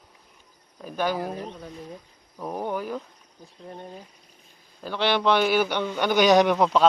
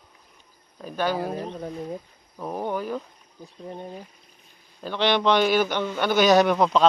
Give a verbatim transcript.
Ay, dami mo. Oo, ayun. Ano kaya pa, ano kaya sabi mo papaka?